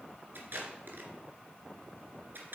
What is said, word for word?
(no speech)